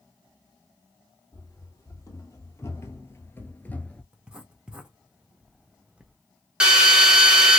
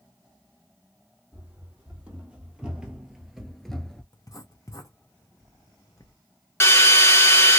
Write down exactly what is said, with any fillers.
(no speech)